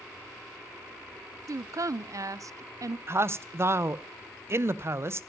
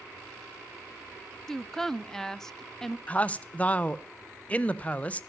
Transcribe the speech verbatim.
Liu Kang asked, and "Hast thou in the palace